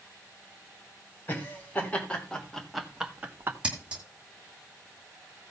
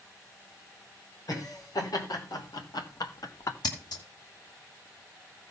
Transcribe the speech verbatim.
(no speech)